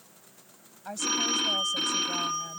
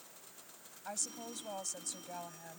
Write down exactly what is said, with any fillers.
I suppose, well, since you go ahead.